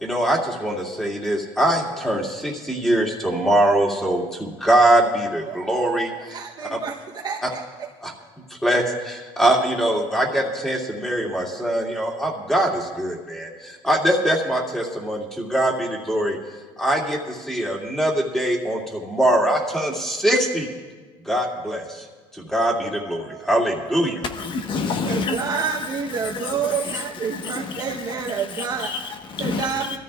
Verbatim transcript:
You know, I just want to say this. I turned sixty years tomorrow, so to God be the glory. I'm, I'm, I'm blessed. I, you know, I got a chance to marry my son. You know, I, God is good, man. I, that's, that's my testimony. To God be the glory. I get to see another day on tomorrow. I turned sixty. God bless. To God be the glory. Hallelujah. To God be the glory. Happy birthday, man of God. To God